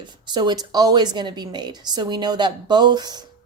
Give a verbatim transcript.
So it's always going to be made. So we know that both